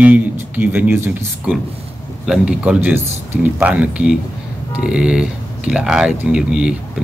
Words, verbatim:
ki venues ki school lan ki colleges tingi pan ki te kila ai tingi